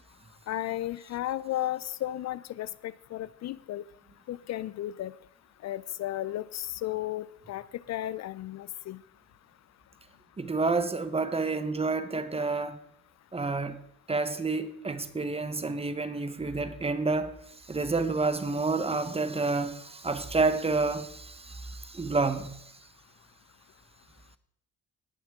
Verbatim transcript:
I have uh, so much respect for a people who can do that. It uh, looks so tactile and messy. It was, but I enjoyed that uh, uh, Tasly experience, and even if you that end uh, result was more of that uh, abstract uh, blob.